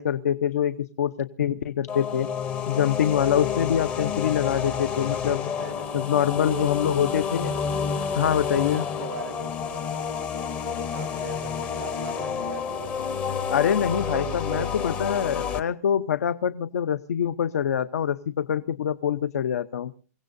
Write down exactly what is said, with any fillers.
करते थे, जो एक स्पोर्ट्स एक्टिविटी करते थे जंपिंग वाला, उसमें भी आप सेंचुरी लगा देते थे। मतलब नॉर्मल जो हम लोग होते थे। हाँ बताइए। अरे नहीं भाई साहब, मैं तो पता है, मैं तो फटाफट मतलब रस्सी के ऊपर चढ़ जाता हूँ, रस्सी पकड़ के पूरा पोल पे चढ़ जाता हूँ।